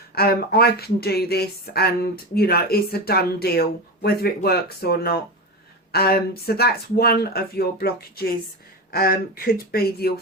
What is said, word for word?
Um, I can do this, and, you know, it's a done deal, whether it works or not. Um, so that's one of your blockages. Um, could be the